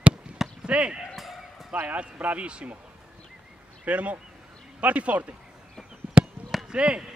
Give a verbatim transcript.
Sì. Vai, alza. Bravissimo. Fermo. Parti forte. Sì.